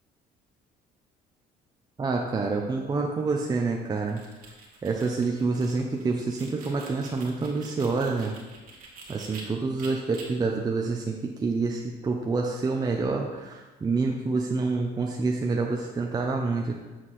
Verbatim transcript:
Ah, cara, eu concordo com você, né, cara? Essa sede que você sempre teve, você sempre foi uma criança muito ambiciosa, né? Assim, em todos os aspectos da vida você sempre queria se propor a ser o melhor, mesmo que você não conseguisse ser melhor, você tentava muito.